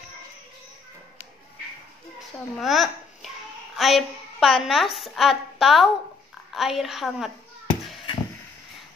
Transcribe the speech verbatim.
sama air panas atau air hangat.